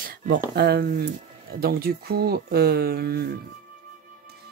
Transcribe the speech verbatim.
Bon, euh, donc du coup, euh,